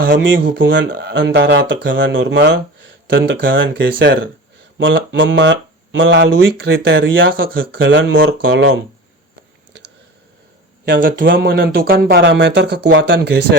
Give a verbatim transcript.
Pahami hubungan antara tegangan normal dan tegangan geser mel melalui kriteria kegagalan Moore-Coulomb. Yang kedua, menentukan parameter kekuatan geser.